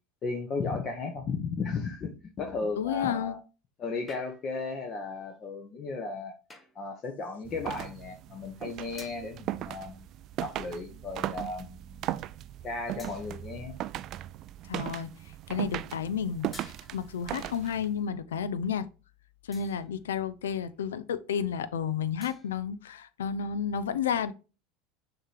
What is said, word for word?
Tiên có giỏi ca hát không? Có thường Tôi hả? ờ, thường đi karaoke hay là thường giống như là ờ, sẽ chọn những cái bài nhạc mà mình hay nghe để mình ờ, tập luyện rồi ờ, ca cho mọi người nghe. Thôi, cái này được cái mình mặc dù hát không hay nhưng mà được cái là đúng nhạc. Cho nên là đi karaoke là tôi vẫn tự tin là ở mình hát nó nó nó nó vẫn ra.